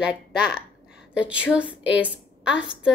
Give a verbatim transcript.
like that. The truth is, after